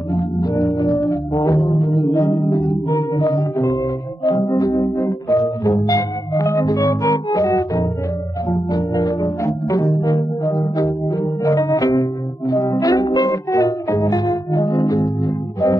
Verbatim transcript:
(no speech)